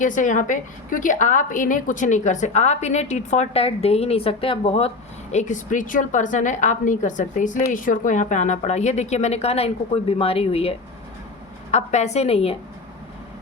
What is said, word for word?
कैसे यहाँ पे, क्योंकि आप इन्हें कुछ नहीं कर सकते, आप इन्हें टिट फॉर टैट दे ही नहीं सकते। आप बहुत एक स्पिरिचुअल पर्सन है, आप नहीं कर सकते, इसलिए ईश्वर को यहाँ पे आना पड़ा। ये देखिए मैंने कहा ना, इनको कोई बीमारी हुई है, अब पैसे नहीं है,